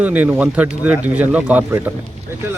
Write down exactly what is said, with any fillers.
నేను one thirty three డివిజన్లో కార్పొరేటర్ని.